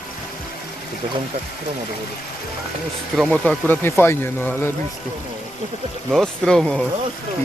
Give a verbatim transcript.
To wam tak stromo dochodzi. No stromo to akurat nie fajnie, no ale blisko. No stromo.